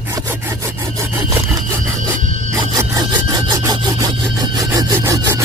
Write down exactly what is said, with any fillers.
(no speech)